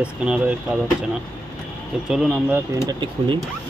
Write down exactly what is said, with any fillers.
স্ক্যানারের কাজ হচ্ছে না। তো চলুন আমরা প্রিন্টারটি খুলি।